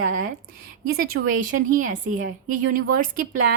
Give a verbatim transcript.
है, ये सिचुएशन ही ऐसी है, ये यूनिवर्स के प्लान